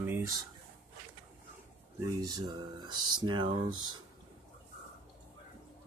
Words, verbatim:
These these uh, snails